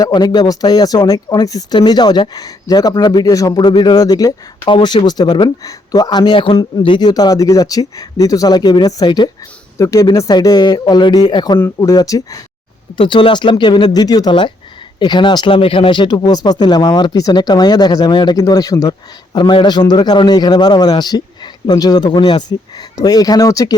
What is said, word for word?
অনেক ব্যবস্থাই আছে, অনেক অনেক সিস্টেমেই যাওয়া যায়। যাই হোক আপনারা ভিডিও সম্পূর্ণ ভিডিওটা দেখলে অবশ্যই বুঝতে পারবেন। তো আমি এখন দ্বিতীয় তলার দিকে যাচ্ছি, দ্বিতীয় তলা কেবিনের সাইডে। তো কেবিনের সাইডে অলরেডি এখন উঠে যাচ্ছি। তো চলে আসলাম কেবিনের দ্বিতীয় তলায়, এখানে আসলাম। এখানে এসে একটু পোজ পাস নিলাম। আমার পিছনে একটা মাইয়া দেখা যায়, মাইয়াটা কিন্তু অনেক সুন্দর, আর মাইয়াটা সুন্দরের কারণে এখানে বারবার আসি লঞ্চে যতক্ষণই আসি। তো এখানে হচ্ছে